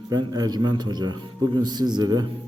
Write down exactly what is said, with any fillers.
Ben Ercüment Hoca. Bugün sizlere